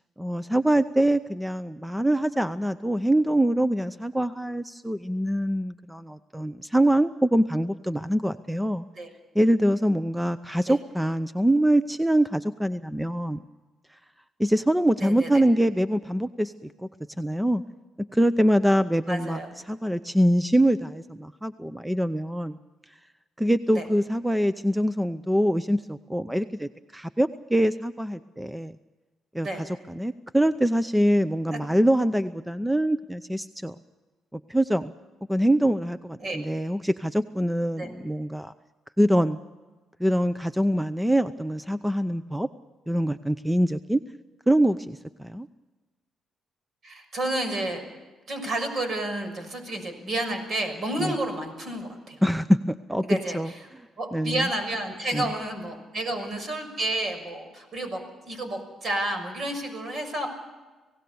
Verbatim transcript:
어 사과할 때 그냥 말을 하지 않아도 행동으로 그냥 사과할 수 있는 그런 어떤 상황 혹은 방법도 많은 것 같아요. 네. 예를 들어서 뭔가 가족 네. 간 정말 친한 가족 간이라면 이제 서로 뭐 잘못하는 네네네. 게 매번 반복될 수도 있고 그렇잖아요. 그럴 때마다 매번 막 맞아요. 사과를 진심을 다해서 막 하고 막 이러면 그게 또 그 네. 사과의 진정성도 의심스럽고 막 이렇게 될 때 가볍게 사과할 때 여 가족 네네. 간에 그럴 때 사실 뭔가 아 말로 한다기보다는 그냥 제스처 뭐 표정 혹은 행동으로 할 것 같은데 예. 혹시 가족분은 네. 뭔가 그런, 그런 가족만의 어떤 그 사과하는 법 요런 거 약간 개인적인 그런 거 혹시 있을까요? 저는 이제 좀 가족들은 좀 솔직히 이제 미안할 때 먹는 네. 거로 많이 푸는 것 같아요. 어 그러니까 이제 그쵸. 어 네네. 미안하면 "제가 네. 오늘 뭐 내가 오늘 쏠게." 뭐 "우리 먹 이거 먹자." 뭐 이런 식으로 해서